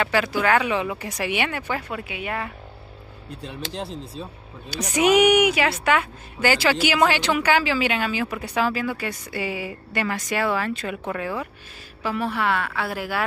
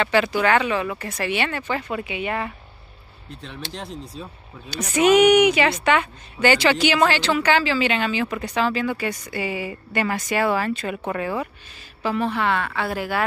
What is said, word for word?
aperturar lo, lo que se viene, pues, porque ya... Literalmente ya se inició. Porque ya sí, ya está. De hecho, aquí hemos hecho un cambio, miren amigos, porque estamos viendo que es eh, demasiado ancho el corredor. Vamos a agregar